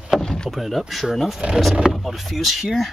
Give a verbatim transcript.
Open it up, sure enough, there's a little fuse here.